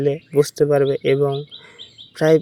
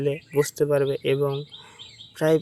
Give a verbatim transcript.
বুঝতে পারবে এবং প্রায়